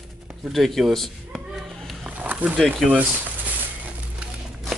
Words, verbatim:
Ridiculous. Ridiculous.